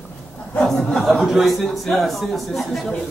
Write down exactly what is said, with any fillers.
C'est sûr.